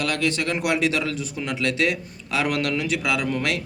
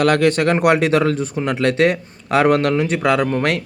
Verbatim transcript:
అలాగే second quality ధరలు చూసుకున్నట్లయితే ఆరు వందల నుంచి ప్రారంభమై